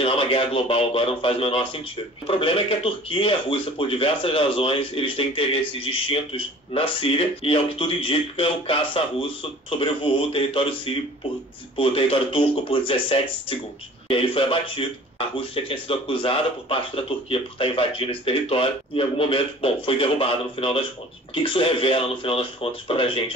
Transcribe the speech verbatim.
uma guerra global agora não faz o menor sentido. O problema é que a Turquia e a Rússia, por diversas razões, eles têm interesses distintos na Síria, e ao que tudo indica, o caça russo sobrevoou o território sírio por, por território turco por dezessete segundos. E aí ele foi abatido. A Rússia já tinha sido acusada por parte da Turquia por estar invadindo esse território, e em algum momento, bom, foi derrubado no final das contas. O que isso revela no final das contas para a gente?